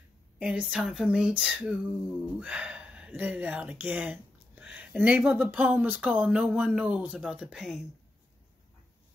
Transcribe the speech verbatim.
And it's time for me to let it out again. The name of the poem is called No One Knows About the Pain.